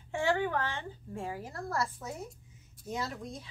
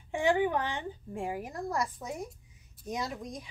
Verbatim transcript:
Hey everyone, Marion and Leslie, and we